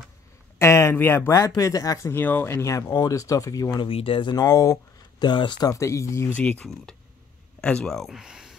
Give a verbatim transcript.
And we have Brad Pitt, the action hero, and you have all this stuff if you want to read this, and all the stuff that you usually accrued as well.